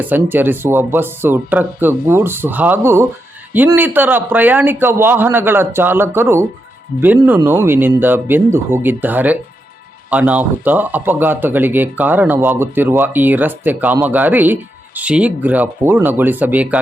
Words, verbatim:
ಸಂಚರಿಸುವ bus, truck, goods ಹಾಗೂ ಇನ್ನಿತರ ಪ್ರಯಾಣಿಕ ವಾಹನಗಳ ಚಾಲಕರು ಬೆನ್ನು ನೋವಿನಿಂದ ಬೆಂದು ಹೋಗಿದ್ದಾರೆ. ಅನಾಹುತ ಅಪಘಾತಗಳಿಗೆ ಕಾರಣವಾಗುತ್ತಿರುವ ಈ ರಸ್ತೆ ಕಾಮಗಾರಿ ಶೀಘ್ರ ಪೂರ್ಣಗೊಳಿಸಬೇಕಾಗಿದೆ.